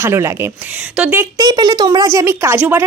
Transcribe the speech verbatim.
ভালো লাগে। তো দেখতেই পেলে তোমরা যে আমি কাজু বাটা